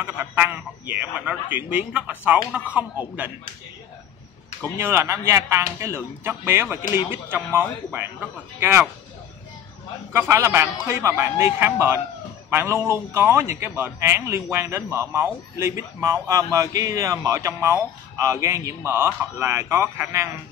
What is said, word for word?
có thể tăng hoặc giảm, mà nó chuyển biến rất là xấu, nó không ổn định, cũng như là nó gia tăng cái lượng chất béo và cái lipid trong máu của bạn rất là cao. Có phải là bạn khi mà bạn đi khám bệnh, bạn luôn luôn có những cái bệnh án liên quan đến mỡ máu, lipid máu, à, cái mỡ trong máu, uh, gan nhiễm mỡ, hoặc là có khả năng